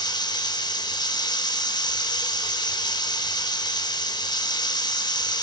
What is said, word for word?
(no speech)